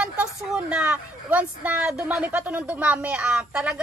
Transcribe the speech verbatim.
to soon na once na dumami pa to ng dumami, uh, talaga